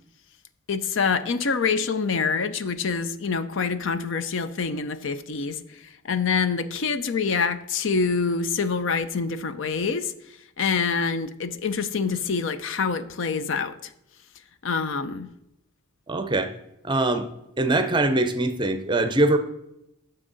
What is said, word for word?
It's uh, interracial marriage, which is, you know, quite a controversial thing in the fifties. And then the kids react to civil rights in different ways. And it's interesting to see like how it plays out. Um, okay. Um, and that kind of makes me think, uh, do you ever